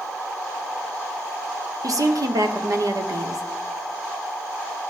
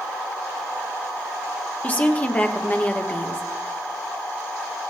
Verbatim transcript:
He soon came back with many other bees.